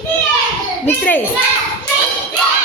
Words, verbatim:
Victress.